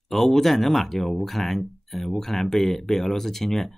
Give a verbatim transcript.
俄乌战争嘛，就乌克兰呃乌克兰被被俄罗斯侵略，